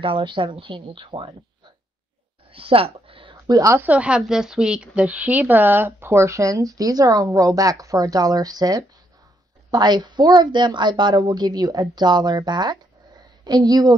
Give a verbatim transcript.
one dollar seventeen each one. So, we also have this week the Sheba portions. These are on rollback for one dollar six. Buy four of them, Ibotta will give you a dollar back. And you will